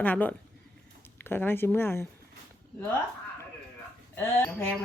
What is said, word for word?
ถามรถข่อยกำลังชิมเมื่อเหรอเออกำแพง